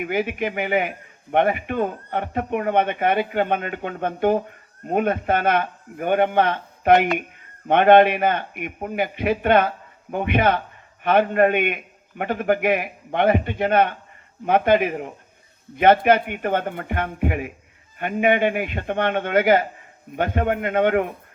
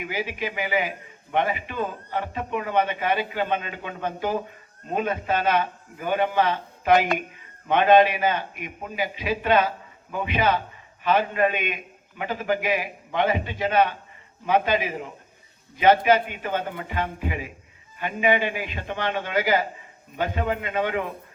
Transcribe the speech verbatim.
ವೇದಿಕೆ ಮೇಲೆ ಬಹಳಷ್ಟು ಅರ್ಥಪೂರ್ಣವಾದ ಕಾರ್ಯಕ್ರಮ ನಡೆಕೊಂಡು ಬಂತು. ಮೂಲಸ್ಥಾನ ಗೌರಮ್ಮ ತಾಯಿ ಮಾಡಾಳಿನ ಈ ಪುಣ್ಯ ಕ್ಷೇತ್ರ, ಬಹುಶಃ ಹಾರನಹಳ್ಳಿ ಮಠದ ಬಗ್ಗೆ ಭಾಳಷ್ಟು ಜನ ಮಾತಾಡಿದರು. ಜಾತ್ಯತೀತವಾದ ಮಠ ಅಂಥೇಳಿ ಹನ್ನೆರಡನೇ ಶತಮಾನದೊಳಗೆ ಬಸವಣ್ಣನವರು